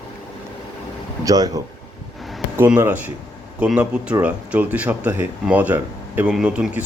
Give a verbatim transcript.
জয় হোক। কন্যা রাশি, কন্যা পুত্ররা চলতি সপ্তাহে মজার এবং নতুন কিছু